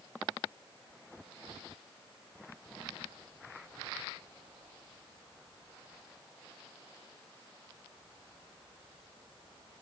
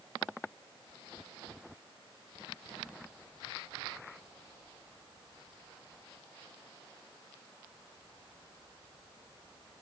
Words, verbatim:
(no speech)